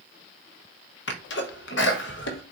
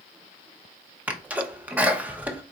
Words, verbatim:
(no speech)